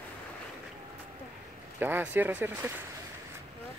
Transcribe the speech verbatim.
Ya, cierra, cierra, cierra.